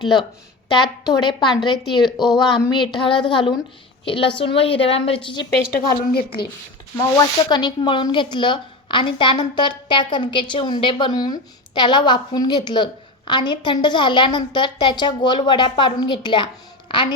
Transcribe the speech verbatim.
घातलं. त्यात थोडे पांढरे तीळ, ओवा, मीठ, हळद घालून लसूण व हिरव्या मिरचीची पेस्ट घालून घेतली. मऊ असं कणिक मळून घेतलं आणि त्यानंतर त्या कणकेचे उंडे बनवून त्याला वाफवून घेतलं आणि थंड झाल्यानंतर त्याच्या गोल वड्या पाडून घेतल्या आणि